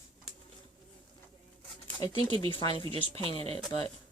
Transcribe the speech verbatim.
I think it'd be fine if you just painted it, but